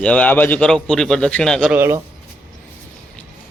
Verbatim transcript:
હવે આ બાજુ કરો, પૂરી પ્રદક્ષિણા કરો. હેલો